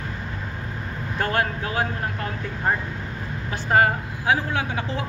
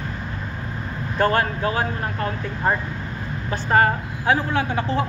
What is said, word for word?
Gawan, gawan mo ng counting art. Basta, ano ko lang ito, nakuha